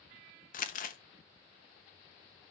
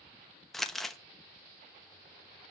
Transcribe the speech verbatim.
(no speech)